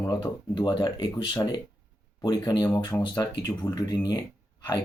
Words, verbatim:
মূলত দু হাজার একুশ সালে পরীক্ষা নিয়ামক সংস্থার কিছু ভুল ত্রুটি নিয়ে হাই